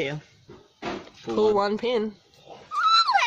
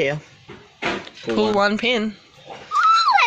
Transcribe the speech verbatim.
Here. Pull, Pull one. one pin.